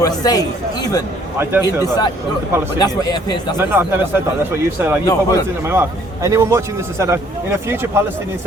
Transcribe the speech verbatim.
or a save, even. I don't in feel that. No, the but that's what it appears. That's no, what no, I've never said that. That's what you said. Like, no, you put words into my mouth. Anyone watching this has said, uh, in a future Palestinian